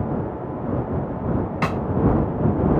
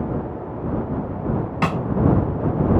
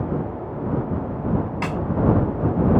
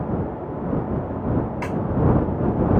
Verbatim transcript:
(no speech)